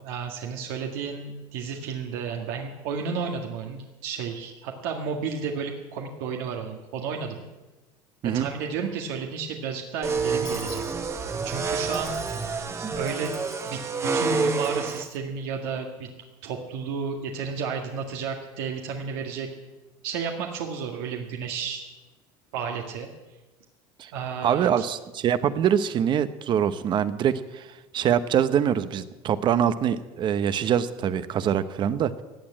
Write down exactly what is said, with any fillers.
Aaa, senin söylediğin dizi filmde yani ben oyununu oynadım oyunun. Şey, hatta mobilde böyle komik bir oyunu var onun. Onu oynadım. Hı Ve hı. tahmin ediyorum ki söylediğin şey birazcık daha ileri bir gelecek. Çünkü şu an öyle bir bütün mağara sistemini ya da bir topluluğu yeterince aydınlatacak, D vitamini verecek şey yapmak çok zor. Öyle bir güneş aleti. Abi Aa, az şey yapabiliriz ki niye zor olsun? Yani direkt şey yapacağız demiyoruz biz. Toprağın altını e, yaşayacağız tabii kazarak falan da.